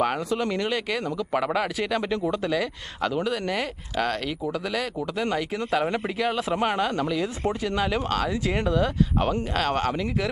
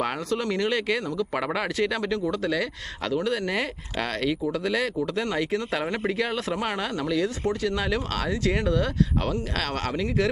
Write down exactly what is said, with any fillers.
ബാലൻസുള്ള മീനുകളെയൊക്കെ നമുക്ക് പടപട അടിച്ചു കയറ്റാൻ പറ്റും കൂട്ടത്തിലെ. അതുകൊണ്ട് തന്നെ ഈ കൂട്ടത്തിലെ കൂട്ടത്തെ നയിക്കുന്ന തലവനെ പിടിക്കാനുള്ള ശ്രമമാണ് നമ്മൾ ഏത് സ്പോട്ടിൽ ചെന്നാലും ആദ്യം ചെയ്യേണ്ടത്. അവൻ അവനെങ്കിൽ കയറി